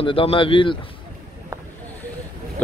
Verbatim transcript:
On est dans ma ville.